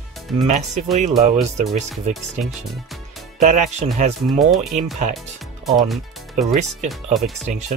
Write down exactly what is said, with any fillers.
massively lowers the risk of extinction. That action has more impact on the risk of extinction